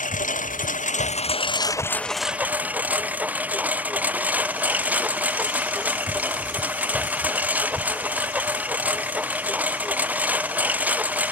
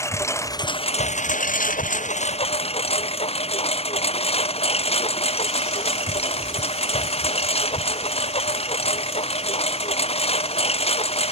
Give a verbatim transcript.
(no speech)